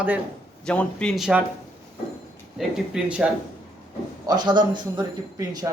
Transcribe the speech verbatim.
আমাদের যেমন print shirt, একটি প্রিন্ট শার্ট, অসাধারণ সুন্দর একটি প্রিন্ট শার্ট।